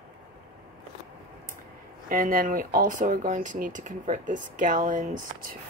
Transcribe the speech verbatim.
And then we also are going to need to convert this gallons to